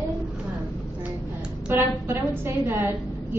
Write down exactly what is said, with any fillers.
Um, but I but I would say that